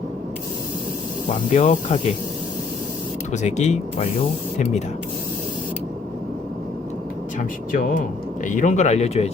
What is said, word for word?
완벽하게 도색이 완료됩니다. 참 쉽죠? 이런 걸 알려줘야지